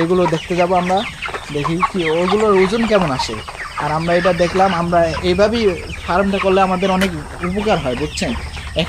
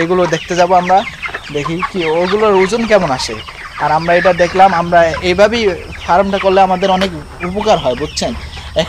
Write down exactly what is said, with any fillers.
এগুলো দেখতে যাব আমরা, দেখি কি ওগুলোর ওজন কেমন আসে। আর আমরা এটা দেখলাম, আমরা এইভাবেই ফার্মটা করলে আমাদের অনেক উপকার হয়, বুঝছেন।